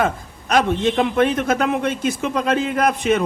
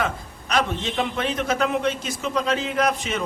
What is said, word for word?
अब ये कंपनी तो खत्म हो गई, किसको पकड़िएगा आप? शेयर